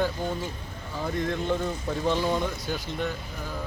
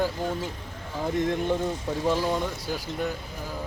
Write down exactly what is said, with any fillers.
പോകുന്നു. ആ രീതിയിലുള്ളൊരു പരിപാലനമാണ് സ്റ്റേഷൻ്റെ